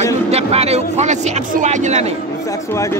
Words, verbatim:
ñu déparé xoolal si ak suwaañi la ne. si ak suwaañi